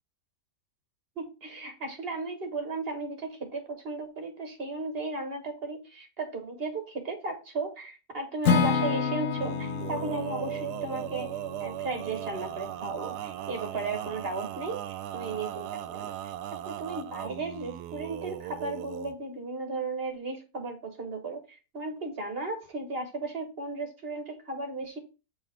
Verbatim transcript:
আসলে আমি ওই যে বললাম যে আমি যেটা খেতে পছন্দ করি তো সেই অনুযায়ী রান্নাটা করি। তা তুমি যেহেতু খেতে চাচ্ছ আর তুমি আমার বাসায় এসেওছো, তাহলে আমি অবশ্যই তোমাকে অ্যা ফ্রাইড রাইস রান্না করে খাওয়াবো। এ ব্যাপারে আর কোনো ডাউট নেই। তুমি এ নিয়ে চিন্তা করো না। আসলে তুমি বাইরের রেস্টুরেন্টের খাবার বললে যে বিভিন্ন ধরনের রিচ খাবার পছন্দ করো। তোমার কি জানা আছে যে আশেপাশের কোন রেস্টুরেন্টের খাবার বেশি